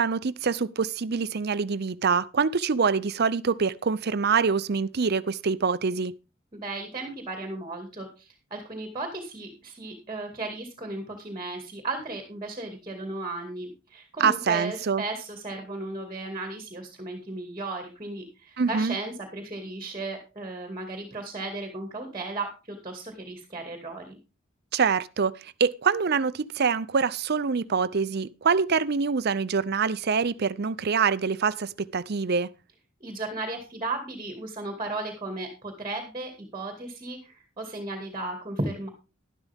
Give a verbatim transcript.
una notizia su possibili segnali di vita, quanto ci vuole di solito per confermare o smentire queste ipotesi? Beh, i tempi variano molto. Alcune ipotesi si eh, chiariscono in pochi mesi, altre invece richiedono anni. Ha Comunque, senso. spesso servono nuove analisi o strumenti migliori, quindi la Mhm. scienza preferisce eh, magari procedere con cautela piuttosto che rischiare errori. Certo, e quando una notizia è ancora solo un'ipotesi, quali termini usano i giornali seri per non creare delle false aspettative? I giornali affidabili usano parole come potrebbe, ipotesi o segnali da confermare.